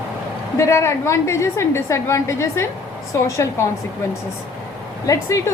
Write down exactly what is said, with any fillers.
There are advantages and disadvantages in social consequences. Let's see to